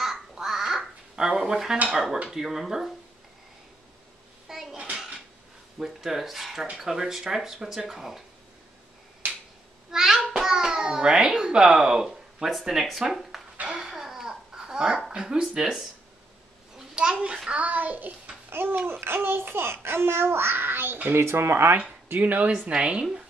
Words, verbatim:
Artwork? What kind of artwork? Do you remember? With the stri colored stripes? What's it called? Rainbow. Rainbow. What's the next one? Art? And who's this? That's eye. I mean, I need one more eye. It needs one more eye? Do you know his name?